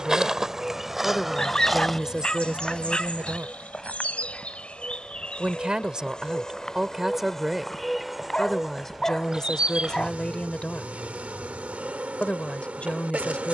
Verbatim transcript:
Otherwise, Jane is as good as my lady in the dark. When candles are out, all cats are gray. Otherwise, Joan is as good as my lady in the dark. Otherwise, Joan is as good